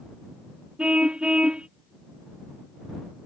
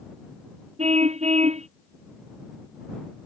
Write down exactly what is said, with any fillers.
(no speech)